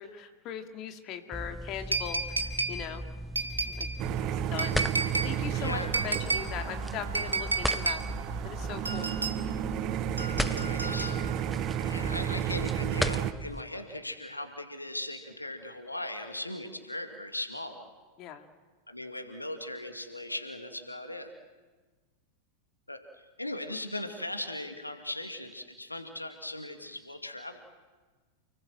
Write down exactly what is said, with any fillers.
proof newspaper, tangible, you know, like it's done. Thank you so much for mentioning that. I'm definitely going to look into that. That is so cool. Yeah. I mean, we have military installation, and that's about it. But, uh, anyway, this has been a fascinating conversation. It's fun to talk to somebody that's well traveled.